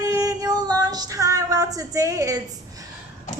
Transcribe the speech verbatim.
New launch time. Well, today it's